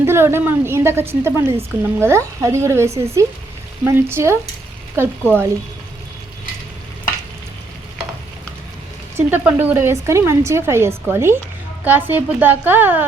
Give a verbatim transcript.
ఇందులోనే మనం ఇందాక చింతపండు తీసుకున్నాం కదా, అది కూడా వేసేసి మంచిగా కలుపుకోవాలి. చింతపండు కూడా వేసుకొని మంచిగా ఫ్రై చేసుకోవాలి. కాసేపు దాకా